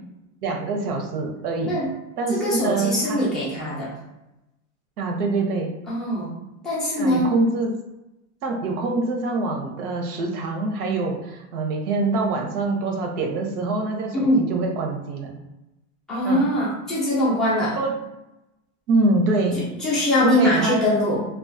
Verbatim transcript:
两个小时而已。但是这个手机呢，它是你给他的？啊，对对对，哦，但是啊，有呢，控制上有控制上网的时长，还有呃每天到晚上多少点的时候，那个手机就嗯，会关机了。啊，啊，就自动关了，多嗯对，就就需要密码去多给他登录。